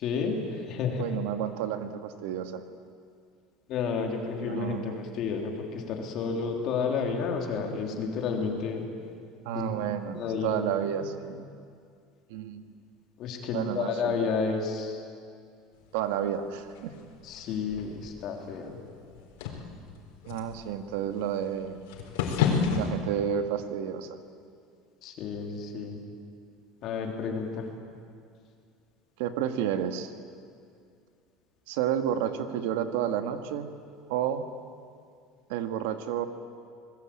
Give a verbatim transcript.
¿Sí? Uy, no me aguanto a la gente fastidiosa. No, yo prefiero la gente No. fastidiosa porque estar solo toda la vida, o sea, es literalmente, pues, Ah, bueno, es toda nadie. la vida, sí. Mm, Pues que Bueno, no toda la sé, vida es, toda la vida. sí, está feo. Ah, sí, entonces la de la gente fastidiosa. Sí, sí. A ver, pregunta. ¿Qué prefieres? ¿Ser el borracho que llora toda la noche o el borracho